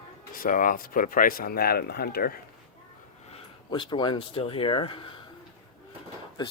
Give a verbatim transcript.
So I'll have to put a price on that in the Hunter. Whisper One's still here. This